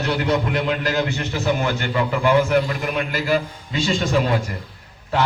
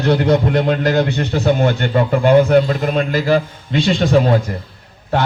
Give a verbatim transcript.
ज्योतिबा फुले मंडले का विशिष्ट समूहाचे, डॉक्टर बाबासाहेब आंबेडकर मंडले का विशिष्ट समूहाचे.